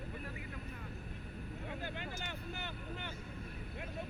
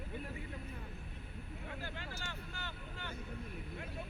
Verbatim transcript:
വേണ്ട വേണ്ടല്ല